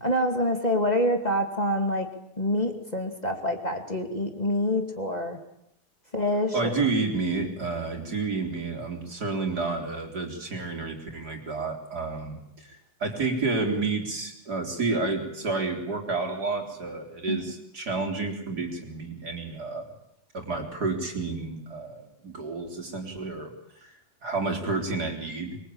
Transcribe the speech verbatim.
And I was gonna say, what are your thoughts on like meats and stuff like that? Do you eat meat or fish? Oh, I do eat meat. Uh, I do eat meat. I'm certainly not a vegetarian or anything like that. Um, I think uh, meat. Uh, see, I so I work out a lot, so it is challenging for me to meet any uh, of my protein uh, goals, essentially, or how much protein I need.